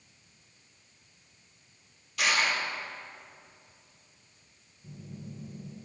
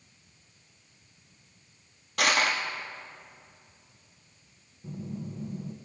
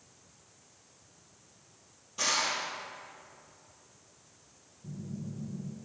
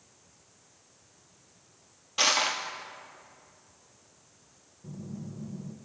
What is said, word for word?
(no speech)